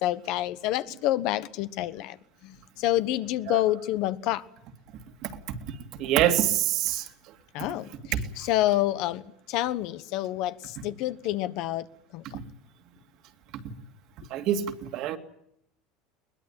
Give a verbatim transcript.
Okay, so let's go back to Thailand. So did you go to Bangkok? Yes. Oh, so um, tell me. So what's the good thing about Bangkok? I guess Bangkok